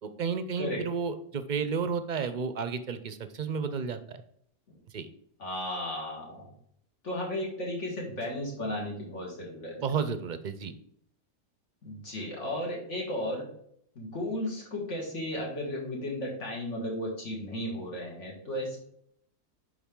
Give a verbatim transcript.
तो कहीं न कहीं फिर करेक्ट। वो जो फेल्योर होता है, वो आगे चल के सक्सेस में बदल जाता है। जी, हाँ, तो हमें एक तरीके से बैलेंस बनाने की बहुत ज़रूरत है। बहुत ज़रूरत है। जी। जी, और एक और गोल्स को कैसे अगर विदिन द टाइम अगर वो अचीव नहीं हो रहे हैं, तो ऐसे